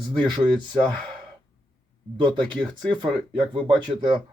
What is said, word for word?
знижується до таких цифр. Як ви бачите,